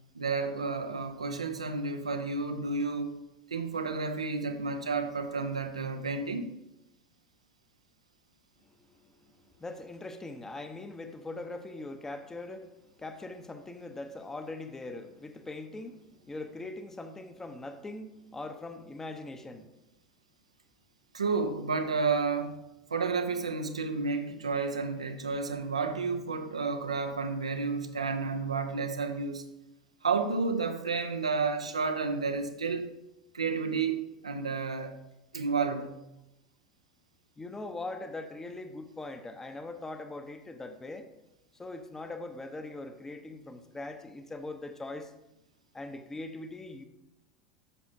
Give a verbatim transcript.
There are uh, uh, questions and for you. Do you think photography is that much art for- from that uh, painting? That's interesting. I mean, with photography, you're captured capturing something that's already there. With painting, you're creating something from nothing or from imagination. True, but uh, photographies and still make choice and a choice and what you photograph and where you stand and what lesson use. How to the frame the shot and there is still creativity and uh, involved. You know what? That really good point. I never thought about it that way. So it's not about whether you're creating from scratch. It's about the choice and creativity